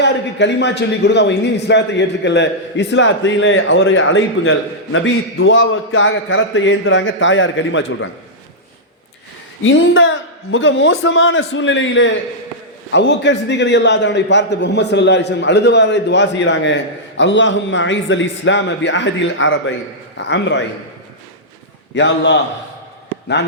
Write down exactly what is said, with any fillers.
யாருக்கு கலிமா சொல்லி கொடுங்க, அவன் இன்னும் இஸ்லாத்தை ஏற்றுக்கல, இஸ்லாத்திலே அவரை அழைப்புங்கள். நபி துவாவுக்காக கரத்தை ஏந்துறாங்க, தாயார் கலிமா சொல்றாங்க. இந்த மிக மோசமான சூழ்நிலையிலே அபூபக்கர் சித்திக் ரலியல்லாஹு அன்ஹு பார்த்து முஹம்மது ஸல்லல்லாஹு அலைஹி வஸல்லம் அழுதுவாரை துஆ செய்றாங்க. அல்லாஹும்ம அஇஸல் இஸ்லாம் பி அஹதில் அரபைன் அம்ரைன். யா அல்லாஹ், நான்